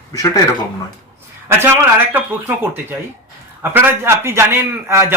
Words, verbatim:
বিষয়টা এরকম নয়। আচ্ছা, আমার আরেকটা প্রশ্ন করতে চাই, আপনারা আপনি জানেন